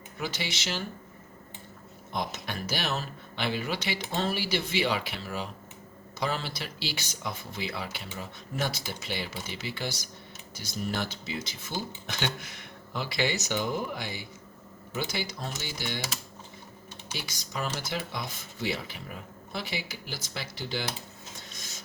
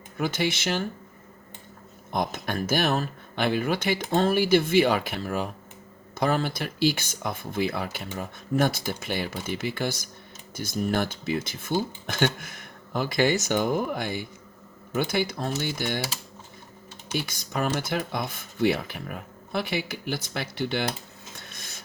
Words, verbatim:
rotation, up and down, I will rotate only the V R camera, parameter X of V R camera, not the player body, because it is not beautiful. Okay, so I rotate only the X parameter of V R camera. Okay, let's back to the